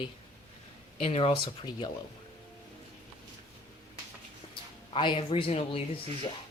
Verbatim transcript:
And they're also pretty yellow. I have reason to believe this is